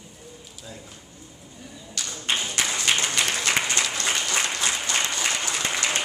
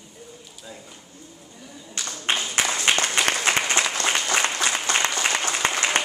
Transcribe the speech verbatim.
Thank you.